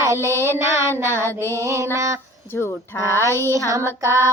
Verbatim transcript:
लेना न देना, झूठा ही हमका